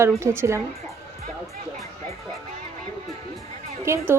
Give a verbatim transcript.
আর উঠেছিলাম, কিন্তু